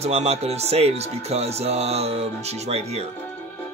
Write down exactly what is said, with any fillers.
So I'm not going to say it is because um, she's right here.